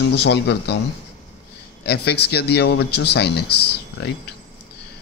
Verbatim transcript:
को सॉल्व करता हूँ। एफ एक्स क्या दिया हुआ बच्चों, साइन एक्स, राइट।